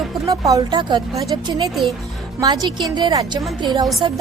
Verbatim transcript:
पूर्ण पाऊल टाकत भाजपचे नेते माजी केंद्रीय राज्यमंत्री रावसाहेब